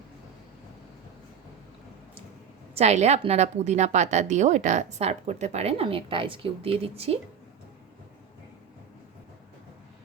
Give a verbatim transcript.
চাইলে আপনারা পুদিনা পাতা দিয়েও এটা সার্ভ করতে পারেন। আমি একটা আইস কিউব দিয়ে দিচ্ছি।